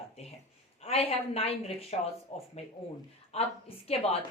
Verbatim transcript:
आते हैं। I have nine rickshaws of my own. अब इसके बाद